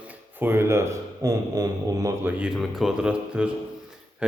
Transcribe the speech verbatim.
Foyelər on on olmaqla iyirmi kvadratdır.